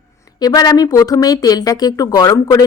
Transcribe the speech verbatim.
এবার আমি প্রথমেই তেলটাকে একটু গরম করে